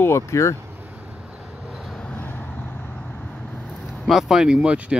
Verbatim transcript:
Up here. Not finding much down